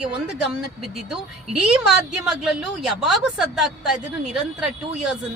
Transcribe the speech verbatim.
ಒಂದು ಗಮನಕ್ಕೆ ಬಿದ್ದಿದ್ದು ಇಡೀ ಮಾಧ್ಯಮಗಳಲ್ಲೂ ಯಾವಾಗೂ ಸದ್ದಾಗ್ತಾ ಇದ್ದು ನಿರಂತರ ಟೂ ಇಯರ್ಸ್